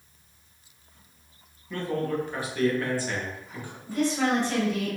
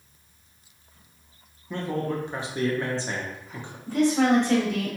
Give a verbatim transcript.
This relativity